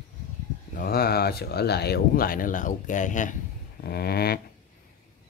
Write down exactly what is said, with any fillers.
nó sửa lại uống lại nữa là ok ha. À.